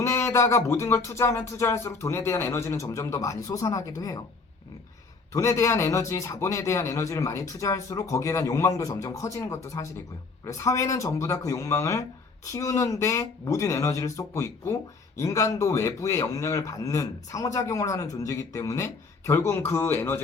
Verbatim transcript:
돈에다가 모든 걸 투자하면 투자할수록 돈에 대한 에너지는 점점 더 많이 솟아나기도 해요. 돈에 대한 에너지, 자본에 대한 에너지를 많이 투자할수록 거기에 대한 욕망도 점점 커지는 것도 사실이고요. 그래서 사회는 전부 다 그 욕망을 키우는데 모든 에너지를 쏟고 있고, 인간도 외부의 영향을 받는 상호작용을 하는 존재이기 때문에 결국은 그 에너지